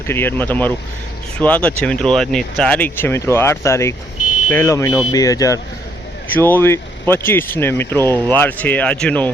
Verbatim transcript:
ક્રિએટમાં તમારું સ્વાગત છે મિત્રો। આજની તારીખ છે મિત્રો આઠ તારીખ પહેલો મહિનો બે હજાર ચોવીસ પચીસ ને મિત્રો વાર છે આજનો